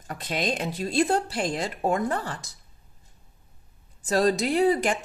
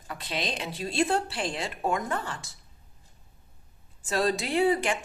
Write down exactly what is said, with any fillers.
Okay, and you either pay it or not. So do you get